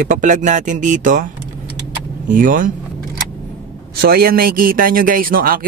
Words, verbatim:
Ipa-plug natin dito. Yun. So ayan, makikita nyo guys, no,